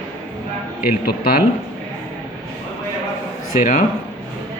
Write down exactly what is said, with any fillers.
el total será